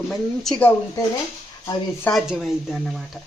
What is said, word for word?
మంచిగా ఉంటేనే అవి సాధ్యమైద్ది అన్నమాట.